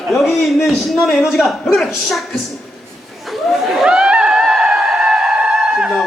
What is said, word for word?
여기 있는 신나는 에너지가 여기를 쫙 갔습니다.